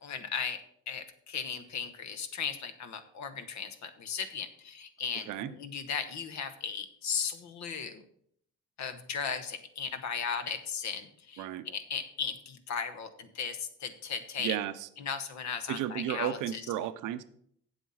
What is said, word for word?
when I had kidney and pancreas transplant, I'm an organ transplant recipient. And Okay. when you do that, you have a slew of drugs and antibiotics and, Right. and, and antiviral and this to, to take. Yes. And also when I was 'Cause on you're you're open dialysis, for all kinds.